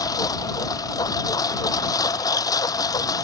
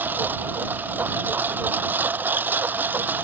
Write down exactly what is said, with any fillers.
(no speech)